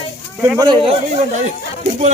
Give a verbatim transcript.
ขึ้นมาเลยแล้วไม่วันไหน